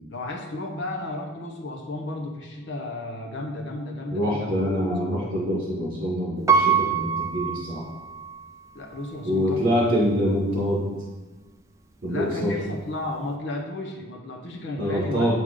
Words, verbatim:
لو عايز تروح بقى، انا رحت الاقصر واسوان برضو في الشتاء، جامده جامده جامده جامده. رحت انا رحت الاقصر واسوان برضه في الشتاء، كانت تجربه الصراحه. لا الاقصر واسوان تحفه. وطلعت المنطاد في لا كان الاقصر. نفسي اطلع، ما طلعتوش ما طلعتوش كان غالي بقى. غلطان.